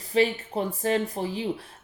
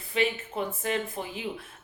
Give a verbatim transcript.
fake concern for you.